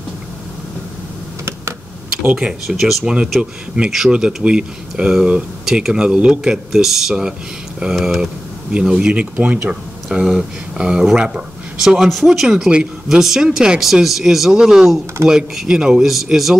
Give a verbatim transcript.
Okay, so just wanted to make sure that we uh, take another look at this, uh, uh, you know, unique pointer uh, uh, wrapper. So unfortunately, the syntax is is a little like, you know, is is a